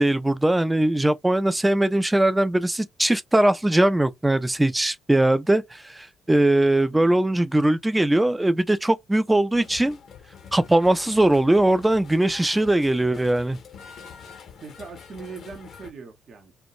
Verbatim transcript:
değil burada. Hani Japonya'da sevmediğim şeylerden birisi çift taraflı cam yok neredeyse hiçbir yerde. Ee, böyle olunca gürültü geliyor. Ee, bir de çok büyük olduğu için kapaması zor oluyor. Oradan güneş ışığı da geliyor yani. Mesela asimile eden bir şey de yok yani.